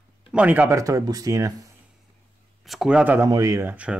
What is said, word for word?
Monica ha aperto le bustine. Scurata da morire, cioè